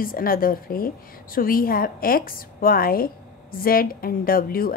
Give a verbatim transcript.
is another ray. So we have X, Y, Z and W